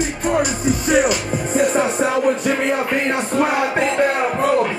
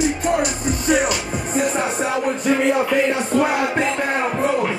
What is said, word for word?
Sits outside with Jimmy Iovine, I swear I think that I'm broke.